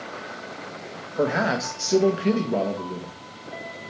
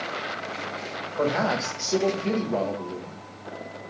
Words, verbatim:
Perhaps Sybil pitied Robert a little.